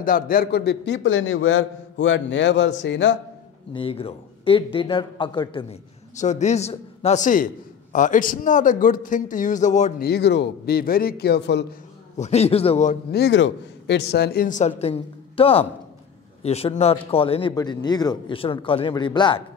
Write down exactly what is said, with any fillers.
that there could be people anywhere who had never seen a Negro. It did not occur to me. So these, now see, uh, it's not a good thing to use the word Negro. Be very careful when you use the word Negro. It's an insulting term. You should not call anybody Negro. You shouldn't call anybody black.